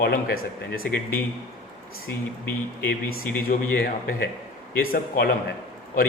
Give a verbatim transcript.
Column कह सकते हैं, जैसे कि D C B A B C D जो भी ये यहाँ पे है, ये सब कॉलम है। और